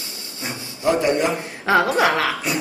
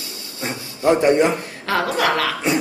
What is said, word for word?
Thôi chạy vô. À, có là lạ.